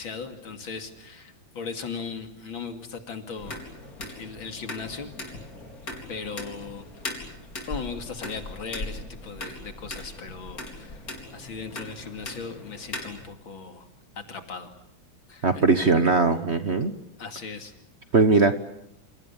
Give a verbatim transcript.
entonces por eso no, no me gusta tanto el, el gimnasio, pero bueno, me gusta salir a correr, ese tipo de, de cosas, pero así dentro del gimnasio me siento un poco atrapado. Aprisionado. Ujú. Así es. Pues mira,